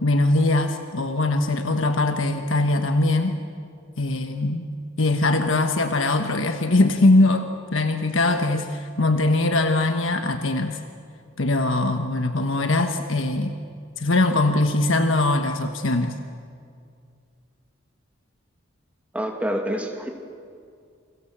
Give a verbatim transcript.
menos días, o bueno, hacer otra parte de Italia también, eh, y dejar Croacia para otro viaje que tengo planificado, que es Montenegro, Albania, Atenas. Pero bueno, como verás, eh, se fueron complejizando las opciones. Ah, claro, tenés